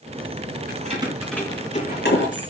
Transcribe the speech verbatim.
(no speech)